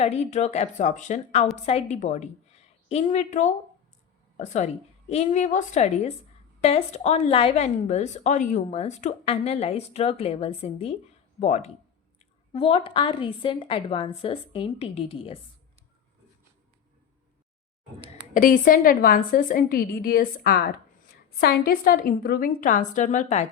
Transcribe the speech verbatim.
study drug absorption outside the body. In vitro, sorry, in vivo studies test on live animals or humans to analyze drug levels in the body. What are recent advances in T D D S? Recent advances in T D D S are: scientists are improving transdermal patches